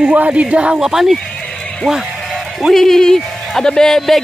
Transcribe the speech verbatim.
Wadidaw, apa nih? Wah, wih, ada bebek.